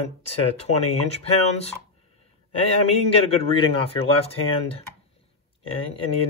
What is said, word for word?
to twenty inch pounds. I mean, you can get a good reading off your left hand, and, and you